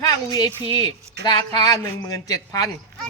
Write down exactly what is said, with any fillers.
ข้าง วี ไอ พี ราคา หนึ่งหมื่นเจ็ดพัน